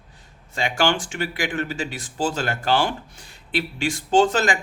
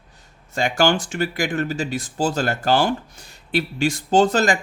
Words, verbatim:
So accounts to be created will be the disposal account. If disposal account